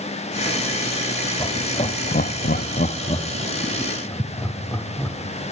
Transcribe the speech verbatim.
(no speech)